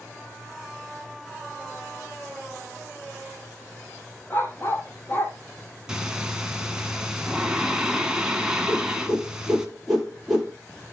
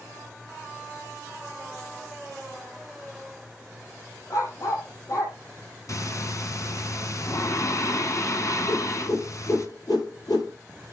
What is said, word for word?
(no speech)